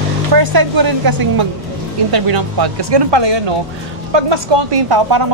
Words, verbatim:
First time ko rin kasing mag-interview ng podcast. Ganun pala yun, no? Pag mas konti yung tao, parang